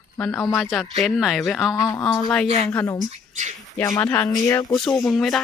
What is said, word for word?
มันเอามาจากเต็นท์ไหนไปเอาเอาเอาไล่แย่งขนมอย่ามาทางนี้แล้วกูสู้มึงไม่ได้